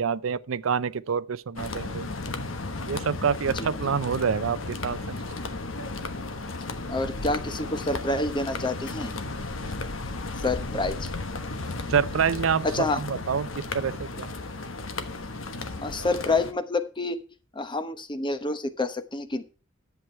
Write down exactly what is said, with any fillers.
यादें अपने गाने के तौर पे सुना देते। ये सब काफी अच्छा प्लान हो जाएगा आपके साथ से। और क्या किसी को सरप्राइज देना चाहते हैं? सरप्राइज सरप्राइज में आप अच्छा हाँ बताओ किस तरह से क्या? सरप्राइज मतलब कि हम सीनियरों से कह सकते हैं कि